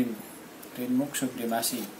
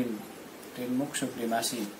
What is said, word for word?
Trade Mok Supremacy.